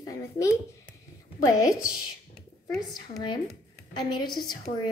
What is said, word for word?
fine with me. Which, first time, I made a tutorial